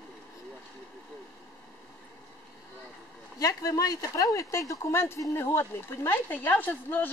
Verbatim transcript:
Як ви маєте право, як той документ він негодний? Понімаєте, я вже зложила.